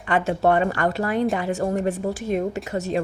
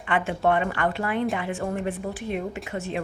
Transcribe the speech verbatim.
at the bottom outline that is only visible to you because you